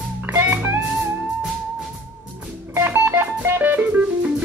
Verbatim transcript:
(no speech)